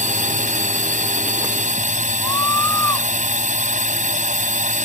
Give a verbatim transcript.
(no speech)